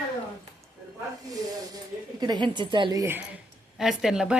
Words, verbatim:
इकडे ह्यांचे चालू आहे आज त्यांना